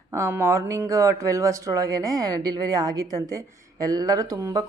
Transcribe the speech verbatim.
Morning twelve ಅಷ್ಟರೊಳಗೇ delivery ಆಗಿತ್ತಂತೆ. ಎಲ್ಲರೂ ತುಂಬ